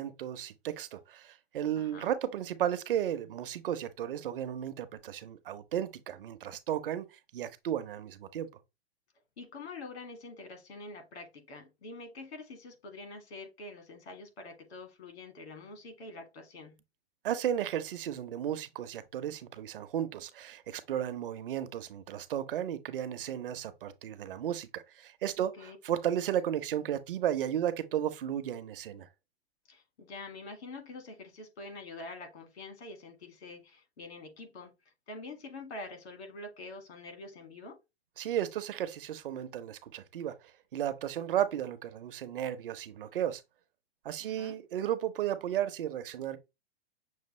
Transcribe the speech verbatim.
y texto. El Ajá. reto principal es que músicos y actores logren una interpretación auténtica mientras tocan y actúan al mismo tiempo. ¿Y cómo logran esa integración en la práctica? Dime, ¿qué ejercicios podrían hacer que los ensayos para que todo fluya entre la música y la actuación? Hacen ejercicios donde músicos y actores improvisan juntos, exploran movimientos mientras tocan y crean escenas a partir de la música. Esto Ok, fortalece la conexión creativa y ayuda a que todo fluya en escena. ya me imagino que esos ejercicios pueden ayudar a la confianza y a sentirse bien en equipo. ¿También sirven para resolver bloqueos o nervios en vivo? Sí, estos ejercicios fomentan la escucha activa y la adaptación rápida, lo que reduce nervios y bloqueos. Ajá. Así, el grupo puede apoyarse y reaccionar